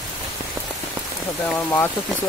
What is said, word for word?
সাথে আমার মাছও কিছু